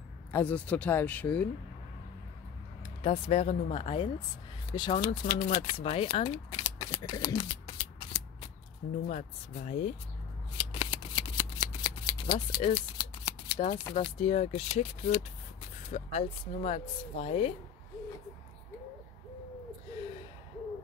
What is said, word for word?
Also ist total schön. Das wäre Nummer eins. Wir schauen uns mal Nummer zwei an. Nummer zwei. Was ist das, was dir geschickt wird für, als Nummer zwei?